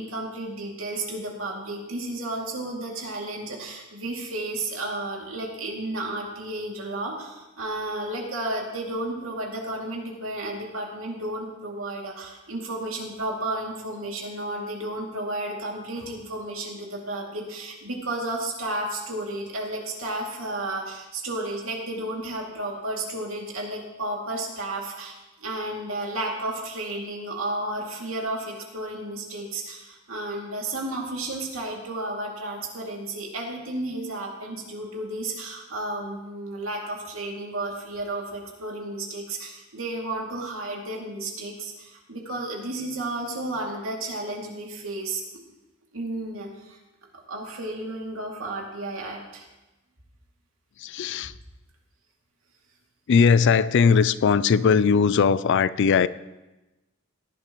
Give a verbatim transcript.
complete details to the public. This is also the challenge we face, uh, like in R T A law. Uh, like uh, they don't provide, the government dep- uh, department don't provide uh, information, proper information, or they don't provide complete information to the public because of staff storage, uh, like staff uh, storage, like they don't have proper storage, uh, like proper staff, and uh, lack of training or fear of exploring mistakes. And uh, some officials try to avoid transparency. Everything is happens due to this um, lack of training or fear of exploring mistakes. They want to hide their mistakes, because this is also another challenge we face in uh, of failing of R T I Act. Yes, I think responsible use of R T I